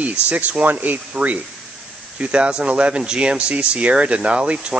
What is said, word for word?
six one eight three. two thousand eleven G M C Sierra Denali twenty